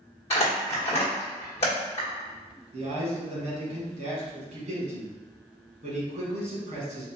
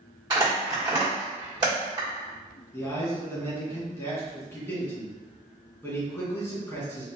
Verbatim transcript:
The eyes of the mendicant dashed with cupidity, but he quickly suppressed his